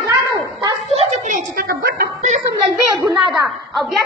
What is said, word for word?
Klaro, ta soċu kreċi ta' kabbot ta' pesum l-vegu nada.